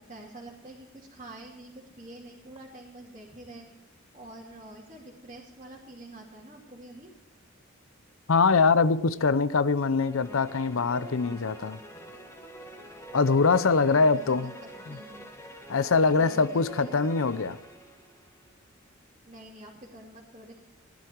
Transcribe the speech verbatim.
तो ऐसा लगता है कि कुछ खाए नहीं, कुछ पिए नहीं, पूरा टाइम बस बैठे रहे। और ऐसा डिप्रेस वाला फीलिंग आता है ना आपको भी अभी? हाँ यार, अभी कुछ करने का भी मन नहीं करता, कहीं बाहर भी नहीं जाता। अधूरा सा लग रहा है अब तो। समझ सकती हूँ। ऐसा लग रहा है सब कुछ खत्म ही हो गया। नहीं नहीं, आप फिक्र मत करो।